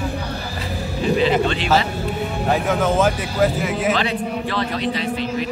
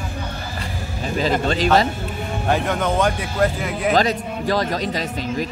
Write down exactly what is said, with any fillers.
Very good, Ivan. I, I don't know what the question again. What is your, your interesting with